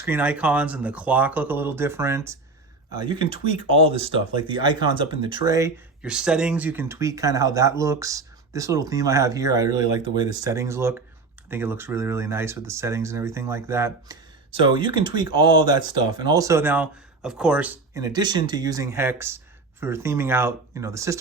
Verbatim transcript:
screen icons and the clock look a little different. Uh, you can tweak all this stuff, like the icons up in the tray, your settings, you can tweak kind of how that looks. This little theme I have here, I really like the way the settings look. I think it looks really, really nice with the settings and everything like that. So you can tweak all that stuff. And also now, of course, in addition to using Hex for theming out, you know, the system